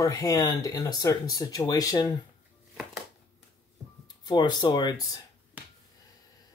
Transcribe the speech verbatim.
or hand in a certain situation. Four of Swords.